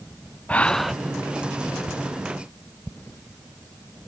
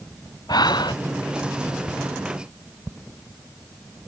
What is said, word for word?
(no speech)